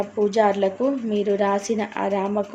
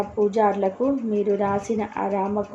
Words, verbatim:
పూజారులకు మీరు రాసిన ఆ రామ